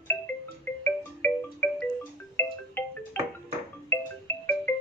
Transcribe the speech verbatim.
(no speech)